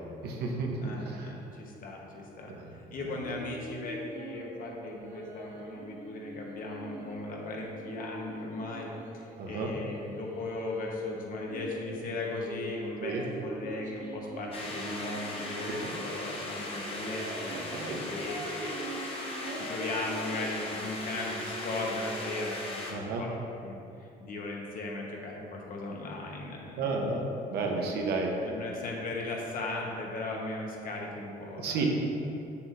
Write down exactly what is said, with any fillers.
Eh, ci sta, ci sta. Io con amici vecchi, infatti questa è un po' un'abitudine che abbiamo con da parecchi anni ormai, Ah-ah. e dopo verso insomma le dieci di sera così, con vecchi Sì. colleghi un po' sparsi per il mondo, io facciamo questo letto e giochiamo magari con un canale Discord la sera, facciamo un Ah-ah. po' di ore insieme a giocare a qualcosa online. Ah-ah. Bello, sì dai. Sempre sempre rilassante, però almeno scarichi un po' da Sì.